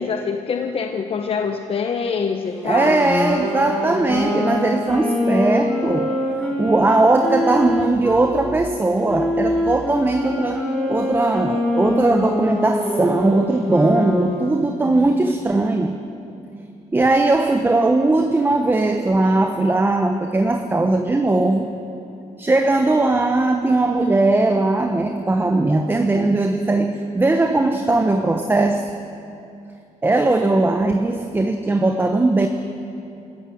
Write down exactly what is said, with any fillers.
assim, porque não tem, congela os bens e tal. É, exatamente, mas eles são espertos. A ótica está no nome de outra pessoa, era totalmente outra, outra, outra documentação, outro dono, tudo tão muito estranho. E aí eu fui pela última vez lá, fui lá, Pequenas Causas de novo. Chegando lá, tinha uma mulher lá, né, que estava me atendendo, eu disse aí, veja como está o meu processo. Ela olhou lá e disse que ele tinha botado um B